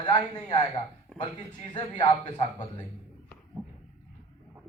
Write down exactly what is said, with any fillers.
मजा ही नहीं आएगा, बल्कि चीजें भी आपके साथ बदलेंगी।